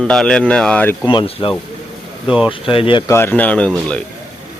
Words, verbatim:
കണ്ടാൽ തന്നെ ആർക്കും മനസ്സിലാവും ഇത് ഓസ്ട്രേലിയക്കാരനാണ് എന്നുള്ളത്.